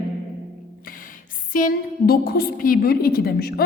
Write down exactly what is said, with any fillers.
Sin dokuz pi bölü iki demiş.